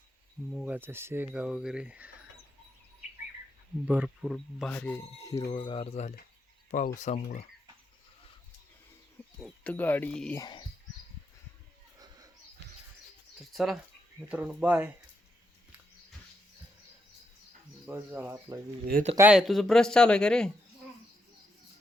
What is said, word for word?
मुगाच्या शेंगा वगैरे भरपूर भारी हिरवगार झाले पावसामुळं. तर गाडी तर चला मित्रांनो, बाय. बस झाला आपला व्हिडिओ. हे तर काय तुझं ब्रश चालू आहे का रे?